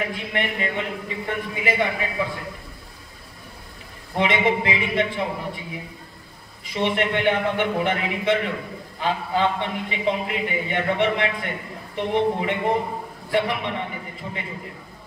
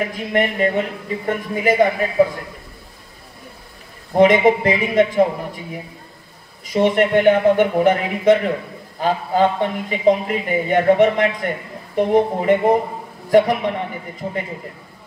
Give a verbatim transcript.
Energy में level difference मिलेगा hundred percent. घोड़े को बेडिंग अच्छा होना चाहिए। शो से पहले आप अगर घोड़ा रेडी कर रहे हो, आप आपका नीचे कंक्रीट है या रबर मैट्स है, तो वो घोड़े को जख्म बना देते छोटे छोटे।